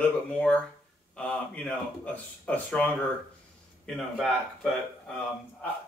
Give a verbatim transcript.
a little bit more, um, you know, a, a stronger, you know, back. But um, I,